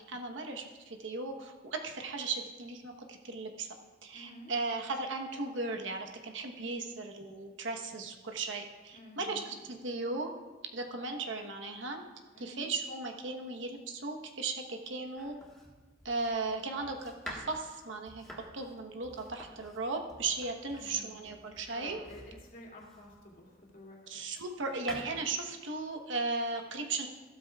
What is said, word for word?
أما مرة شفت فيديو وأكثر حاجة شدتني ليه كما قلت لك اللبسة. اهم. آآ خاطر I'm too girly عرفت كنحب ياسر الdresses وكل شيء. مرة اهم. شفت فيديو documentary معناها كيفاش هُما كانوا يلبسوا كيفاش هكا كانوا آآ كان عندهم ك فص معناها يحطوه من اللوطة تحت الروب باش هي تنفشوا معناها وكل شيء. It it's very uncomfortable for the record. سوبر يعني أنا شُفته آآ قريب شن